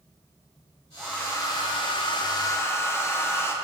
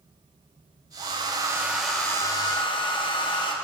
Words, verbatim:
(no speech)